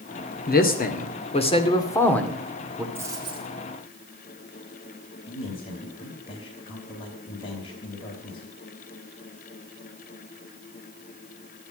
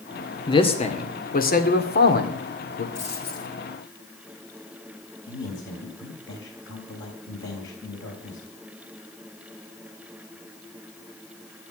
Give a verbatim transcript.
This thing was said to have fallen.